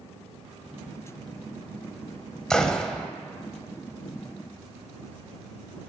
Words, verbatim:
(no speech)